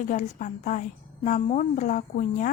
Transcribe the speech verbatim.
garis pantai. Namun berlakunya